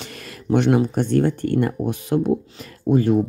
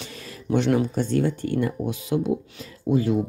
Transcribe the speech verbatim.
Može nam ukazivati i na osobu u ljubavi.